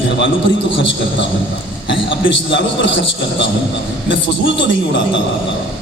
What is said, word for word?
घर वालों पर ही तो खर्च करता हूँ, हैं अपने रिश्तेदारों पर खर्च करता हूँ, मैं फजूल तो नहीं उड़ाता।